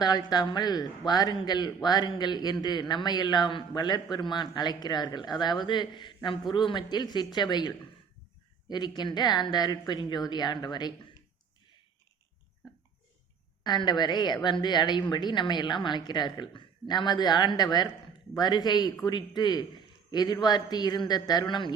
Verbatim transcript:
தாழ்த்தாமல் வாருங்கள் வாருங்கள் என்று நம்மையெல்லாம் வளர்பெருமான் அழைக்கிறார்கள். அதாவது நம் புருவமத்தில் சிற்றபையில் இருக்கின்ற அந்த அருட்பெருஞ்சோதி ஆண்டவரை ஆண்டவரை வந்து அடையும்படி நம்மையெல்லாம் அழைக்கிறார்கள். நமது ஆண்டவர் வருகை குறித்து எதிர்பார்த்து இருந்த தருணம்